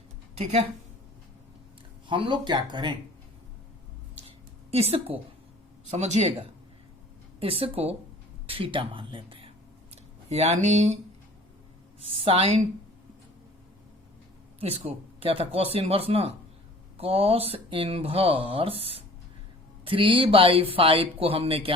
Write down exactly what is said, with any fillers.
ठीक है, हम लोग क्या करें, इसको समझिएगा, इसको थीटा मान लेते हैं, यानी साइन, इसको क्या था, कॉस इनवर्स ना, cos inverse three by five को हमने क्या